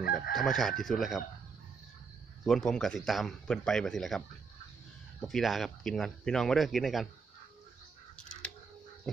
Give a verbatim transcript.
แบบธรรมชาติที่สุดเลยครับสวนผมกับสิตามเพื่อนไปแบบสิแหละครับบักฟีดาครับกินกันพี่น้องมาเด้อกินด้วยกัน